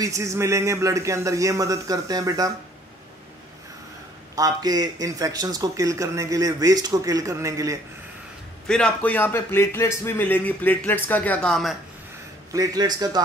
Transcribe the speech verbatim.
PCs मिलेंगे blood के अंदर, ये मदद करते हैं बेटा आपके इन्फेक्शंस को किल करने के लिए, वेस्ट को किल करने के लिए। फिर आपको यहाँ पे प्लेटलेट्स भी मिलेंगी। प्लेटलेट्स का क्या काम है? प्लेटलेट्स का काम